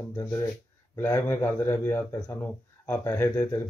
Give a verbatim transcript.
ਦਿੰਦੇ ਰਹੇ, ਬਲੈਕਮੇਲ ਕਰਦੇ ਰਹੇ ਵੀ ਆ ਸਾनू आ पैसे दे, तेरी